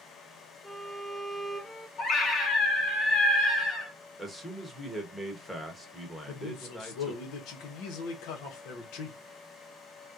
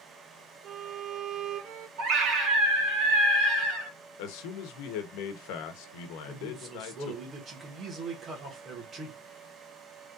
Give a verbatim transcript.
As soon as we had made fast, we landed. So slowly that you can easily cut off their retreat.